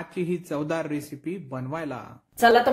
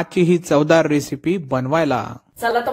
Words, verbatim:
आजची ही चवदार रेसिपी बनवायला चला.